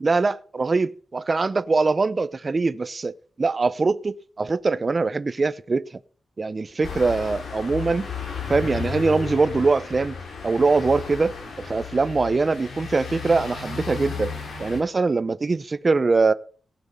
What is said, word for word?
لا لا رهيب. وكان عندك والافاندا وتخاريف بس. لا عفروتو، عفروتو انا كمان انا بحب فيها فكرتها، يعني الفكره عموما. فاهم يعني هاني رمزي برضو له افلام او له ادوار كده في افلام معينه بيكون فيها فكره انا حبيتها جدا. يعني مثلا لما تيجي تفتكر